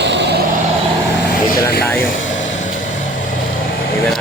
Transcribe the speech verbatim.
Dito lang tayo.